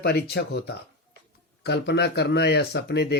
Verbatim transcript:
परीक्षक होता। कल्पना करना या सपने देखना